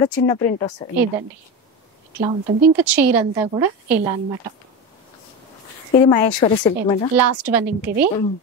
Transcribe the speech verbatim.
చిన్న ప్రింట్ వస్తుంది ఇదండి, ఇట్లా ఉంటుంది. ఇంకా చీర అంతా కూడా ఇలా అన్నమాట. ఇది Maheshwari silk madam. Last one ఇంక ఇది